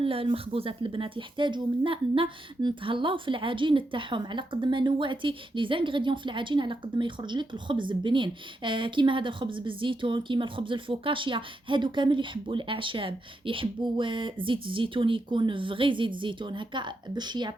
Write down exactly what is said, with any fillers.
المخبوزات البنات يحتاجوا منا ان نتهلاو في العجين تاعهم. على قد ما نوعتي لي زانغريديون في العجين على قد ما يخرج لك الخبز بنين. آه كيما هذا الخبز بالزيتون، كيما الخبز الفوكاشيا، هادو كامل يحبوا الاعشاب، يحبوا آه زيت الزيتون يكون فغي زيت زيتون هكا باش يعطي